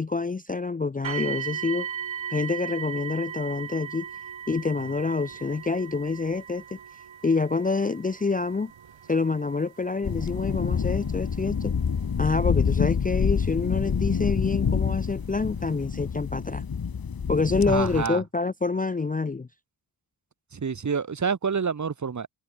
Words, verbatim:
a Instagram porque ay, yo a veces sigo gente que recomienda restaurantes de aquí y te mando las opciones que hay y tú me dices este, este. Y ya cuando de- decidamos, se lo mandamos a los pelados y les decimos, hey, vamos a hacer esto, esto y esto. Ajá, porque tú sabes que ellos, si uno no les dice bien cómo va a ser el plan, también se echan para atrás. Porque eso es lo otro, hay que Ajá. buscar la forma de animarlos. Sí, sí. ¿Sabes cuál es la mejor forma?